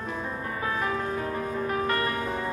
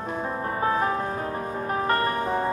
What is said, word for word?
(no speech)